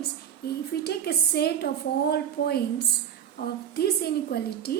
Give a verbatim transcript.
if we take a set of all points of this inequality,